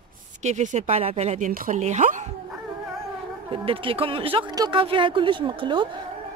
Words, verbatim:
كيف سيبا لابيل هادي ندخل ليها. درت لكم جوق تلقاو فيها كلش مقلوب.